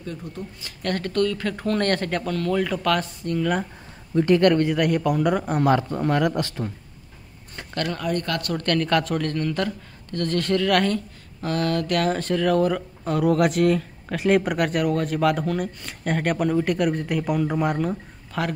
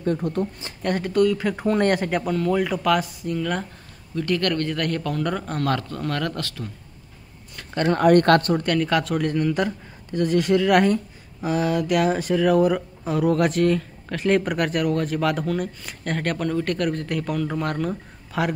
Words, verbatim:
Effect होतो। यासाठी तो इफेक्ट होऊ नये यासाठी आपण मोल्ट पासिंगला विटेकर विजेता हे पावडर मारतो मारत असतो, कारण अळी कात सोडते आणि कात सोडल्यानंतर त्याचं जे शरीर आहे त्या शरीरावर रोगाचे कसल्याही प्रकारच्या रोगाची बाधा होऊ नये यासाठी आपण विटेकर विजेता हे पावडर मारणं फार